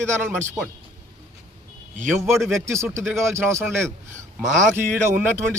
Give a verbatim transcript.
విధానాలు మర్చిపోండి. ఎవ్వడు వ్యక్తి చుట్టూ తిరగవలసిన అవసరం లేదు. మాకు ఈడ ఉన్నటువంటి